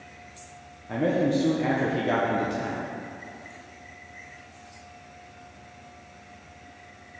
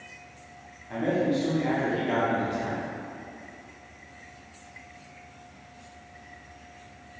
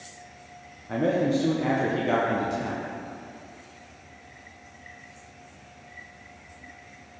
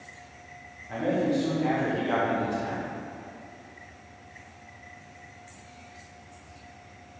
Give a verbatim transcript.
I met him soon after he got into town.